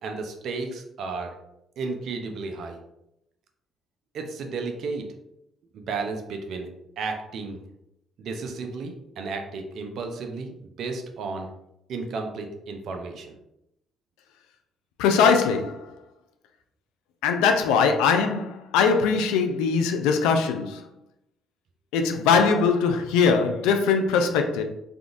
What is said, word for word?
and the stakes are incredibly high. It's a delicate balance between acting decisively and acting impulsively based on incomplete information. Precisely. And that's why I am I appreciate these discussions. It's valuable to hear different perspectives